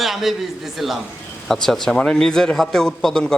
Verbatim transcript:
আমি বীজ দিছিলাম। আচ্ছা আচ্ছা, মানে নিজের হাতে উৎপাদন